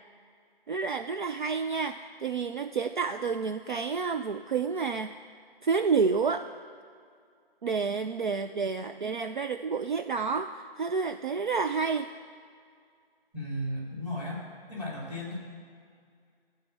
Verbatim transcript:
Rất là rất là hay nha. Tại vì nó chế tạo từ những cái vũ khí mà phế liệu á, để để để để làm ra được cái bộ dép đó. Thế tôi thấy rất là hay. Ừ, đúng rồi á. Nhưng mà đầu tiên